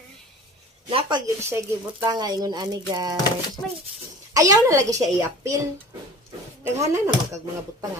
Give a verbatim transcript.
Napag yun siya gibutang nga ingon ani guys. Ayaw na lagi siya i-apil. Daghana naman kag mga butang.